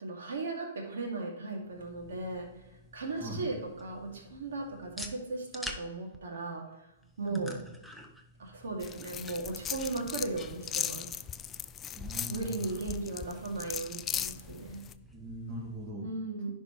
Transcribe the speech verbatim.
その這い上がってこれないタイプなので、悲しいとか落ち込んだとか挫折したと思ったら、もうあそうですね、もう落ち込みまくるようにしてます。無理に元気は出さないようにしてますね。なるほど。うん